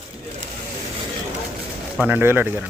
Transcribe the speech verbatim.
పన్నెండు వేలు అడిగారండి.